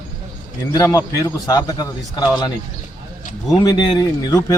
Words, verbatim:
ఇందిరమ్మ పేరుకు సార్థకత తీసుకురావాలని భూమిని నిరుపేద